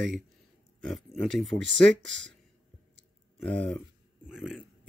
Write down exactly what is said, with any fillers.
uh, nineteen forty-six. Uh, wait a minute.